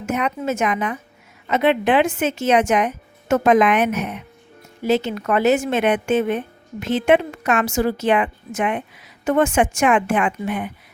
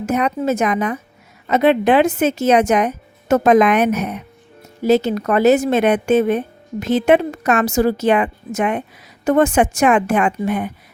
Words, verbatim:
अध्यात्म में जाना अगर डर से किया जाए तो पलायन है, लेकिन कॉलेज में रहते हुए भीतर काम शुरू किया जाए तो वह सच्चा अध्यात्म है।